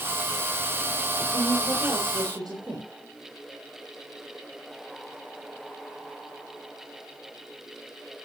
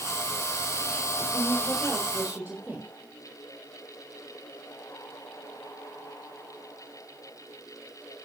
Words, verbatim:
What else was she to think?